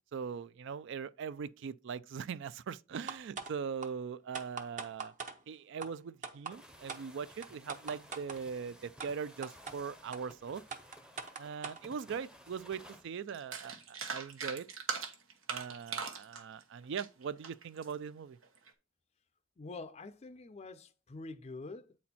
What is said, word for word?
So you know, e- every kid likes dinosaurs. So uh, he, I was with him and we watched it. We have like the the theater just for ourselves, and it was great. It was great to see it. Uh, I, I I enjoyed it. Uh, uh, and yeah, what do you think about this movie? Well, I think it was pretty good.